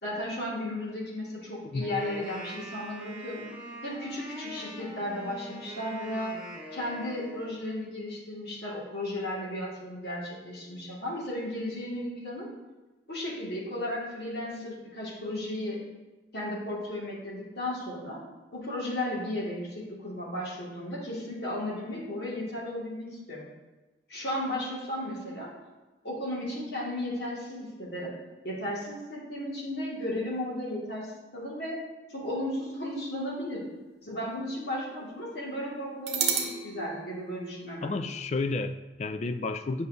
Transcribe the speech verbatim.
Zaten şu an günümüzdeki mesela çok iyi yerlere gelmiş insanlara bakıyorum. Hep küçük küçük şirketlerde başlamışlar veya kendi projelerini geliştirmişler. O projelerle bir atılımı gerçekleştirmişler falan. Mesela benim geleceğe yönelik planım bu şekilde. İlk olarak freelancer birkaç projeyi kendi portföyüme ekledikten sonra bu projelerle bir yere yüksek bir kuruma başvurduğumda kesinlikle alınabilmek, oraya yeterli olabilmek istiyorum. Şu an başvursam mesela o konum için kendimi yetersiz hissederim. Yetersiz hissettiğim için de görevim orada yetersiz kalır ve çok olumsuz sonuçlanabilir. Mesela ben bunun için başvurmamıştım ama senin böyle korkuların olması güzel ya da böyle düşünmem. Ama şöyle, yani benim başvurduğum